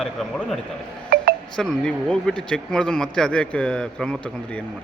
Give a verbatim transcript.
ಕಾರ್ಯಕ್ರಮಗಳು ನಡೀತವೆ. ಸರ್ ನೀವು ಹೋಗ್ಬಿಟ್ಟು ಚೆಕ್ ಮಾಡಿದ್ರೆ ಮತ್ತೆ ಅದೇ ಕ್ರಮ ತಗೊಂಡ್ರೆ ಏನು ಮಾಡಿ?